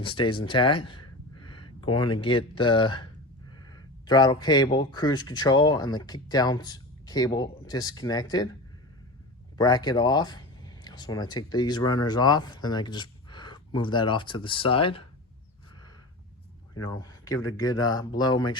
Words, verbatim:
Stays intact. Going to get the throttle cable, cruise control, and the kickdown cable disconnected. Bracket off. So when I take these runners off, then I can just move that off to the side. You know, give it a good uh, blow. Make sure